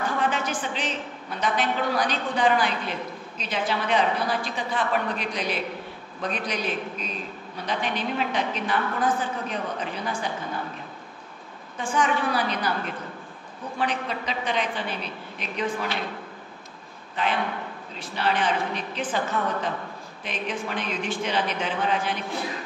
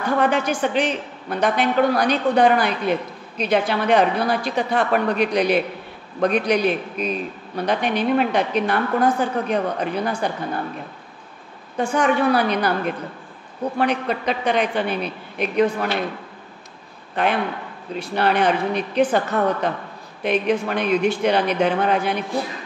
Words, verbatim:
कथावादाचे सगळे मंदाताईंकडून अनेक उदाहरणं ऐकली आहेत की ज्याच्यामध्ये अर्जुनाची कथा आपण बघितलेली आहे बघितलेली आहे की मंदाताई नेहमी म्हणतात की नाम कोणासारखं घ्यावं, अर्जुनासारखं नाम घ्यावं. तसं अर्जुनाने नाम घेतलं. खूप म्हणे कटकट करायचं नेहमी. एक दिवस म्हणे कायम कृष्ण आणि अर्जुन इतके सखा होता तर एक दिवस म्हणे युधिष्ठिराने धर्मराजाने खूप